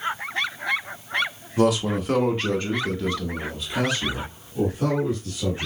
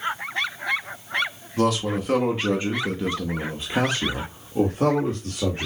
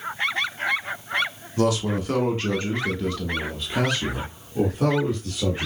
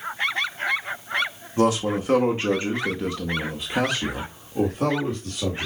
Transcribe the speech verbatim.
Thus, when Othello judges that Desdemona loves Cassio, Othello is the subject.